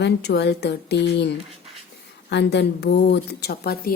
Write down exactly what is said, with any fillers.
eleven, twelve, thirteen. And then both chapati